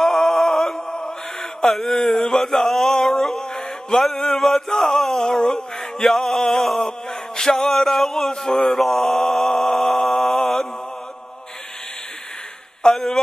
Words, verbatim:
الوداع والوداع يا شهر غفران.